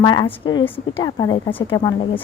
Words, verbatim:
আমার আজকের রেসিপিটা আপনাদের কাছে কেমন লেগেছে